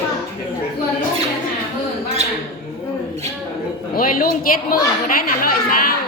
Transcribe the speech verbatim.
ส่วนลุงจะหาหมื่นว่าโอ้ยลุงเจ็ดหมื่นกูได้น่ะร้อยเศร้า